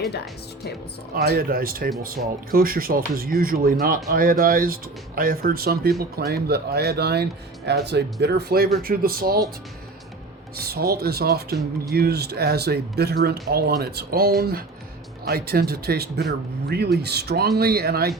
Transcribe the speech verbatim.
Iodized table salt. Iodized table salt. Kosher salt is usually not iodized. I have heard some people claim that iodine adds a bitter flavor to the salt. Salt is often used as a bitterant all on its own. I tend to taste bitter really strongly, and I